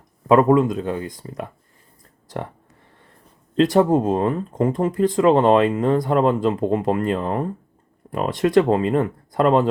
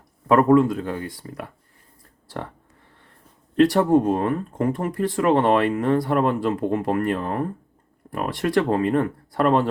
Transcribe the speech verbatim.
바로 본론 들어가겠습니다. 자, 일 차 부분 공통 필수라고 나와 있는 산업안전보건법령, 어, 실제 범위는 산업안전